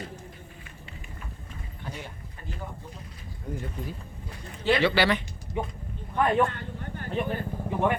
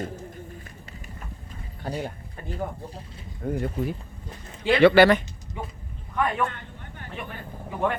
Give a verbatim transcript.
คันนี้ล่ะคันนี้ก็ยกเออยกดูสิยกได้ไหมยกค่อยยกยกเลยยกหัวไป